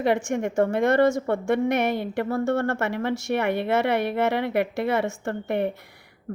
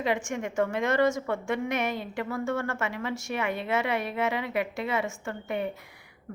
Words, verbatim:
గడిచింది. తొమ్మిదవ రోజు పొద్దున్నే ఇంటి ముందు ఉన్న పని మనిషి అయ్యగారు అయ్యగారు అని గట్టిగా అరుస్తుంటే